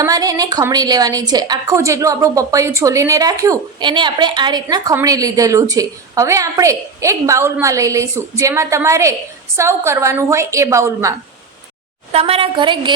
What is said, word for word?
તમારે એને ખમણી લેવાની છે. આખું જેટલું આપણું પપૈયું છોલીને રાખ્યું એને આપણે આ રીતના ખમણી લીધેલું છે. હવે આપણે એક બાઉલમાં લઈ લઈશું, જેમાં તમારે સર્વ કરવાનું હોય એ બાઉલમાં તમારા ઘરે